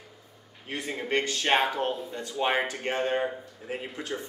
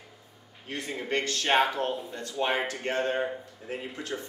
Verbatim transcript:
using a big shackle that's wired together, and then you put your